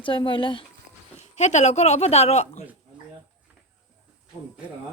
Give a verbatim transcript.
chơi mồi lên hếtแต่เราก็รอพอดารอ